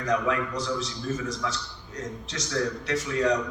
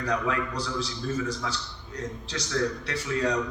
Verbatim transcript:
that weight wasn't obviously moving as much. And just a, definitely a